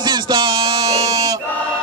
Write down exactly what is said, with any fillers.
Sister.